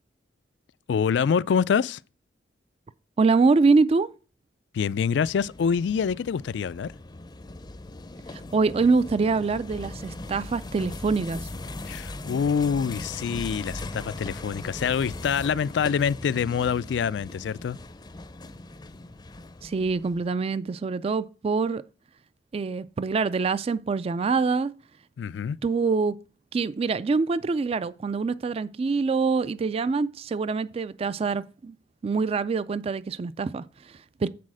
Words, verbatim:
Hola amor, ¿cómo estás? Hola amor, ¿bien y tú? Bien, bien, gracias. Hoy día, ¿de qué te gustaría hablar? Hoy, hoy me gustaría hablar de las estafas telefónicas. Uy, sí, las estafas telefónicas. Es algo que está lamentablemente de moda últimamente, ¿cierto? Sí, completamente, sobre todo por, eh, porque claro, te la hacen por llamada. Ujú. Tú, que, mira, yo encuentro que claro, cuando uno está tranquilo y te llaman, seguramente te vas a dar muy rápido cuenta de que es una estafa.